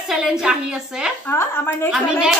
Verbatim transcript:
challenge ahi ase ami next